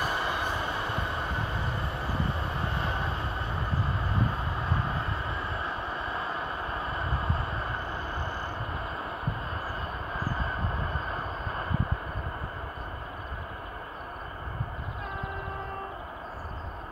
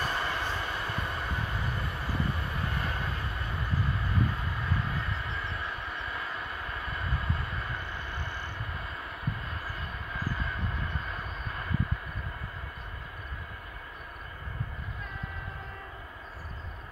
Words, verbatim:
(no speech)